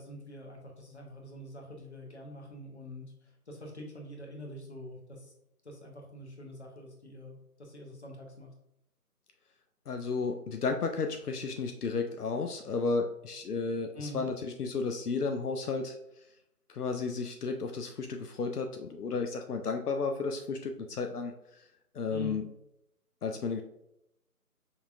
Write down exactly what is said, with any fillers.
sind wir einfach das ist einfach so 'ne Sache, die wir gern machen und das versteht schon jeder innerlich so, dass das einfach 'ne schöne Sache ist, die ihr dass ihr das sonntags macht. Also, die Dankbarkeit spreche ich nicht direkt aus, aber ich äh, es war Mhm. natürlich nicht so, dass jeder im Haushalt quasi sich direkt auf das Frühstück gefreut hat od oder ich sage mal, dankbar war für das Frühstück 'ne Zeit lang, ähm, Mhm. als meine